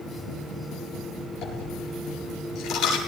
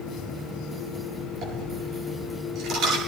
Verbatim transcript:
(no speech)